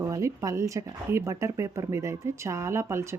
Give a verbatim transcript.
పల్చగా ఈ butter paper మీద అయితే చాలా పల్చగా